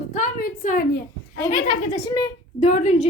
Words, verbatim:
Tam üç saniye. Evet, evet arkadaşlar, şimdi dördüncü